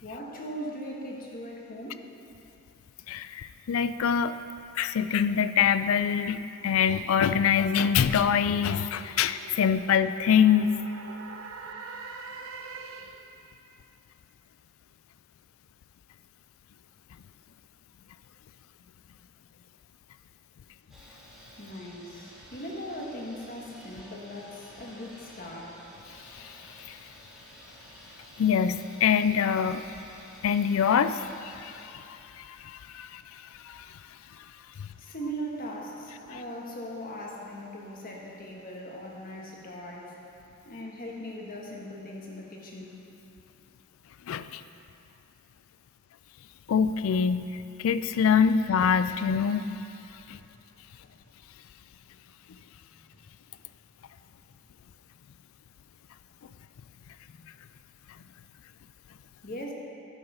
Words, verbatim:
What chores do your kids do at home? like uh, setting the table and organizing toys, simple things. Nice. Even if our things are simple, that's a good start. Yes, and uh, and yours? Similar tasks. I also ask them to set the table, organize the toys, and help me with the simple things in the kitchen. Okay, kids learn fast, you know. Yes,